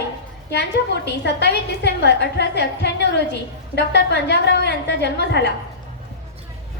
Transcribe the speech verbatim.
यांच्या पोटी सत्तावीस डिसेंबर अठराशे अठ्ठ्याण्णव रोजी डॉक्टर पंजाबराव यांचा जन्म झाला.